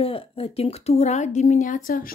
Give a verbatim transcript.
tinctura dimineața.